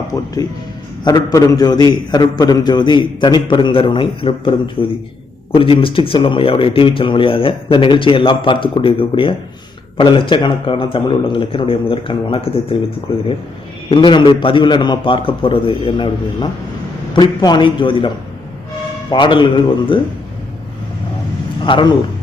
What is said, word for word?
போற்றி. அருட்பெரும் ஜோதி அருட்பெரும் ஜோதி தனிப்பெருங்கருணை அருட்பெரும் ஜோதி. குருஜி மிஸ்டிக் செல்வம் ஐயாவுடைய டிவி சேனல் வழியாக இந்த நிகழ்ச்சியை எல்லாம் பார்த்து கொண்டிருக்கக்கூடிய பல லட்சக்கணக்கான தமிழ் உள்ளங்களுக்கு என்னுடைய முதற்கண் வணக்கத்தை தெரிவித்துக் கொள்கிறேன். இன்று நம்முடைய பதிவில் நம்ம பார்க்க போகிறது என்ன அப்படின்னா, புலிப்பாணி ஜோதிடம் பாடல்கள் வந்து அறநூறு